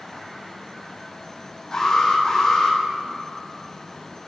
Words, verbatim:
(no speech)